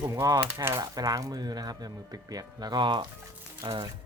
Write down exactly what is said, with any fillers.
ผมก็แค่ไปล้างมือนะครับเนี่ยมือเปียกๆแล้วก็เออ